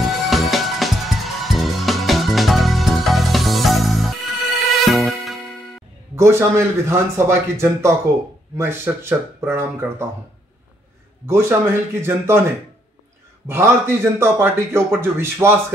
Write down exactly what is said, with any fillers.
गोशामहल विधानसभा की जनता को मैं शत शत प्रणाम करता हूं। गोशामहल की जनता ने भारतीय जनता पार्टी के ऊपर जो विश्वास